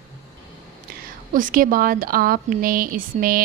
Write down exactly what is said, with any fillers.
उसके बाद आपने इसमें